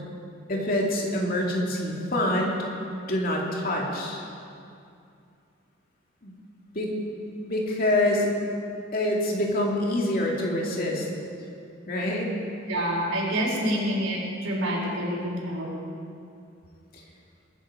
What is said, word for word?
If it's emergency fund, do not touch. Be- because it's become easier to resist, right? Yeah, I guess naming it dramatically would help.